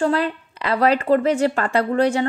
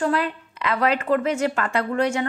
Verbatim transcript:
সময় অ্যাভয়েড করবে যে পাতাগুলোয় যেন